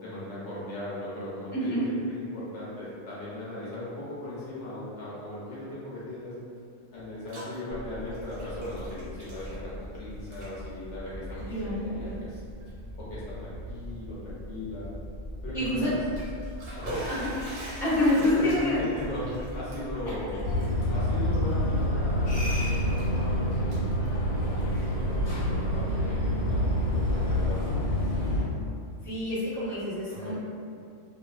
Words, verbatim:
de manera cordial, yo creo, como te dije, Ujú. es importante también analizar un poco por encima, o, a- o el último tiempo que tienes, analizar un poquito en qué ánimo está la persona, ¿no? Si, si no está con prisa, si tal vez está mostrando que Claro. es, o que está tranquilo, tranquila. Pero Y justo quizás, perdón, ajá. Ajá, sí, quizás sí, ese dime. último error ha sido, ha sido bueno para, para que esta persona pues sienta, sienta parte de, de la relación, ¿verdad? Sí, es que como dices, es un